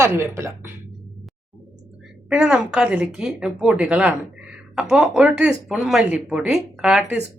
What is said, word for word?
കറിവേപ്പില. പിന്നെ നമുക്ക് അതിലേക്ക് പൊടികളാണ്. അപ്പോൾ ഒരു ടീസ്പൂൺ മല്ലിപ്പൊടി, കാ ടീസ്പൂൺ